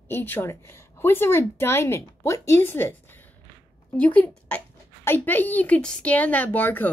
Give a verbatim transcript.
H on it. How is there a diamond? What is this? You could, I, I bet you could scan that barcode.